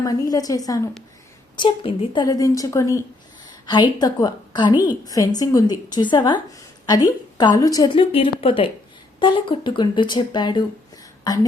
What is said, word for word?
Money ఇలా చేశాను చెప్పింది తలదించుకొని. హైట్ తక్కువ కానీ ఫెన్సింగ్ ఉంది చూసావా, అది కాళ్ళు చేతులు గిరుక్కుపోతాయి తల కొట్టుకుంటూ చెప్పాడు.